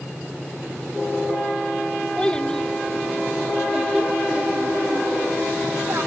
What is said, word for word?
Hola, mira, te cuento que